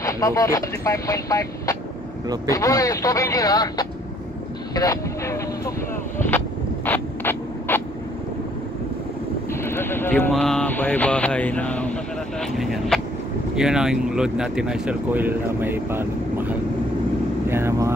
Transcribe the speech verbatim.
Baba thirty-five point five. Lupit na. Boy, stop engine ha. Kira. Yung mga bahay-bahay na yan. Yan ang load natin na isang coil na may mahal. Yan ang mga